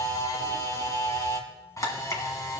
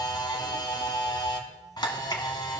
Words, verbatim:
(no speech)